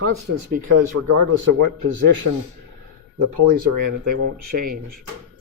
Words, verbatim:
constants because regardless of what position the pulleys are in, they won't change.